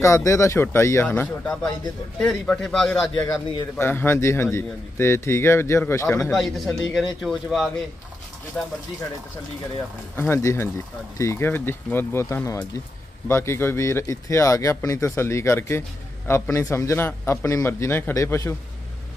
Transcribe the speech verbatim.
ਕਾਦੇ ਦਾ ਛੋਟਾ ਹੀ ਆ ਹਨਾ ਛੋਟਾ ਭਾਈ ਦੇ ਢੇਰੀ ਪੱਠੇ ਪਾ ਕੇ ਰਾਜਿਆ ਕਰਨੀ ਇਹਦੇ ਭਾਈ ਹਾਂਜੀ ਹਾਂਜੀ ਤੇ ਠੀਕ ਹੈ ਵੀਰ ਜੀ ਹੋਰ ਕੁਝ ਕਹਿਣਾ ਭਾਈ ਤਸੱਲੀ ਕਰੇ ਚੋਚਵਾ ਕੇ ਜਿੱਦਾਂ ਮਰਜ਼ੀ ਖੜੇ ਤਸੱਲੀ ਕਰੇ ਆਪਣੀ ਹਾਂਜੀ ਹਾਂਜੀ ਠੀਕ ਹੈ ਵੀਰ ਜੀ ਬਹੁਤ ਬਹੁਤ ਧੰਨਵਾਦ ਜੀ ਬਾਕੀ ਕੋਈ ਵੀਰ ਇੱਥੇ ਆ ਕੇ ਆਪਣੀ ਤਸੱਲੀ ਕਰਕੇ ਆਪਣੀ ਸਮਝਣਾ ਆਪਣੀ ਮਰਜ਼ੀ ਨਾਲ ਖੜੇ ਪਸ਼ੂ